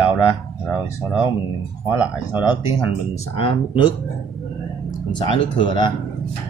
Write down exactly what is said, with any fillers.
Đào ra rồi sau đó mình khóa lại, sau đó tiến hành mình xả nước nước mình xả nước thừa ra.